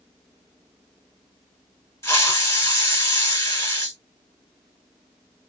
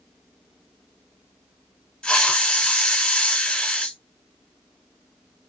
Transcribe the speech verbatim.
(no speech)